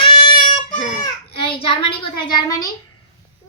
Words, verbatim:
এই জার্মানি কোথায়? জার্মানি